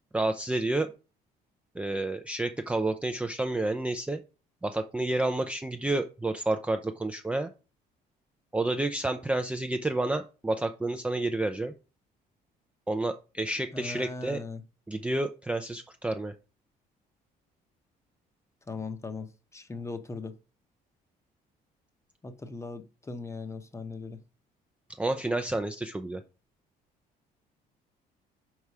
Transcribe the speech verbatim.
rahatsız ediyor. Ee, Shrek de kalabalıktan hiç hoşlanmıyor yani, neyse. Bataklığını geri almak için gidiyor Lord Farquaad'la konuşmaya. O da diyor ki sen prensesi getir bana, bataklığını sana geri vereceğim. Onunla eşek de Shrek de Ha, gidiyor prensesi kurtarmaya. tamam tamam. Şimdi oturdu. Hatırladım yani o sahneleri. Ama final sahnesi de çok güzel.